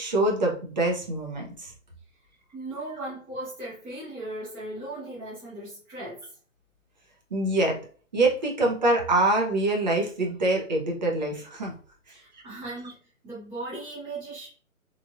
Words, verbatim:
Show the best moments. No one posts their failures, their loneliness, and their stress. Yet, yet we compare our real life with their edited life. And the body image is